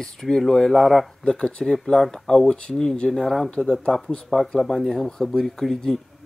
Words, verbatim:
استویلو لاره د کچرې پلانټ او وچیني انجینرانو ته د تاپوس په هکله باندې هم خبرې کړې دي.